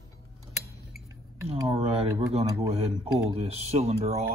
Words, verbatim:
Alrighty, we're going to go ahead and pull this cylinder off.